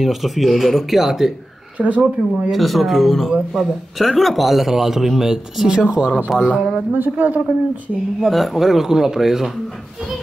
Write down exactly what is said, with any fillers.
Il nostro figlio delle occhiate. Ce n'è solo più uno. Ce n'è solo più uno. C'è anche una palla tra l'altro lì in mezzo. Sì, c'è ancora la palla. Non c'è più l'altro camioncino. Vabbè. Eh, magari qualcuno l'ha preso.